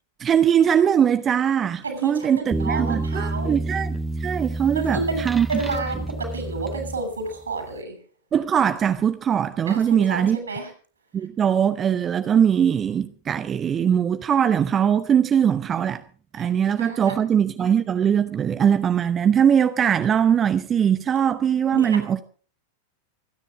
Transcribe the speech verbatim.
แคนทีนชั้นหนึ่งเลยจ้าเพราะแคนทีนมันเป็นตึกชั้นหนึ่งเหรอแนวแบบว้าวอืมใช่ใช่เขาจะแบบทำ มันเป็นร้านปกติหรือว่าเป็นโซนฟู้ดคอร์ทเลยฟู้ดคอร์ทจากฟู้ดคอร์ทแต่ว่าเขาจะฟู้ดมีร้านที่คอร์ทใช่ไหมมีโจ๊กเออแล้วก็มีไก่หมูทอดอะไรของเขาขึ้นชื่อของเขาแหละอันนี้แล้วก็โจ๊กเขาจะมีช้อยให้เราเลือกเลยอะไรประมาณนั้นถ้ามีโอกาสลองหน่อยสิชอบพี่ว่ามันอยาก โอเค